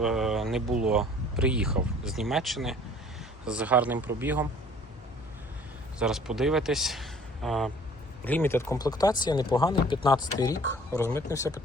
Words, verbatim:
Не було, приїхав з Німеччини з гарним пробігом. Зараз подивитесь. Limited комплектація, непоганий, п'ятнадцятий рік, розмитнився